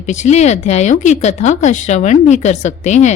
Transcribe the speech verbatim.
पिछले अध्यायों की कथा का श्रवण भी कर सकते हैं।